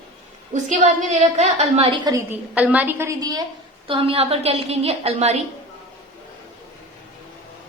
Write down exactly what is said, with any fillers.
उसके बाद में दे रखा है अलमारी खरीदी। अलमारी खरीदी है तो हम यहाँ पर क्या लिखेंगे, अलमारी।